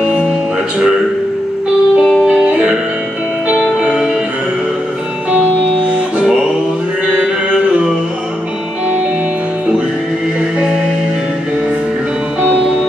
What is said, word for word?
I turn